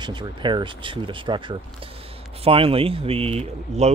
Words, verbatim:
repairs to the structure. Finally, the load